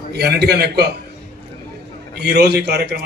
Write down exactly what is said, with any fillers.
అన్నిటికన్నా ఎక్కువ ఈరోజు ఈ కార్యక్రమం